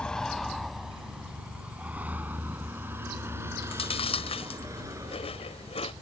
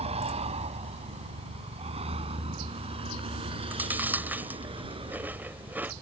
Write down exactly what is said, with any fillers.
(no speech)